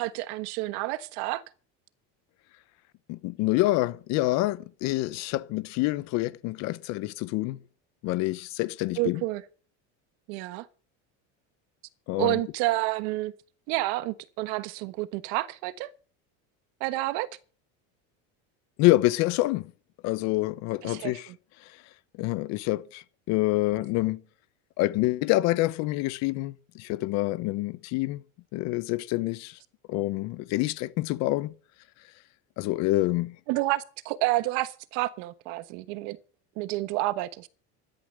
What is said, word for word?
Heute einen schönen Arbeitstag? N na ja, ja, ich habe mit vielen Projekten gleichzeitig zu tun, weil ich selbstständig Oh, bin. cool. Ja. Und Und, ähm ja, und und hattest du 'n guten Tag heute bei der Arbeit? na ja, bisher schon. Also, hat hat Bisher sich schon. ja, ich habe, äh, 'nem alten Mitarbeiter von mir geschrieben. Ich hatte mal 'nen Team, äh, selbstständig, um Rallystrecken zu bauen. Also, ähm Du hast Ko äh, du hast Partner quasi, die mit mit denen du arbeitest?